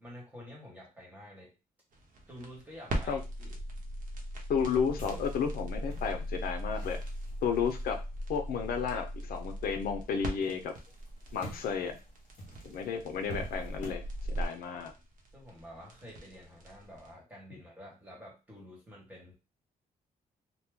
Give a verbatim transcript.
มันโคเนียมผมอยากไปมากเลยตูลูสก็อยากไปตูลูสเออตูลูสผมไม่ได้ไปผมเสียดายมากเลยตูลูสกับพวกเมืองด้านล่างอีกสองเมืองเป็นมองเปรีเยกับมาร์เซย์อ่ะผมไม่ได้ผมไม่ได้แวะไปอย่างนั้นเลยเสียดายมากซึ่งผมแบบว่าเคยไปเรียนทางด้านแบบว่าการบินมาด้วยแล้วแบบตูลูสมันเป็น